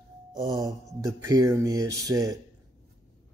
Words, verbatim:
of the pyramid set.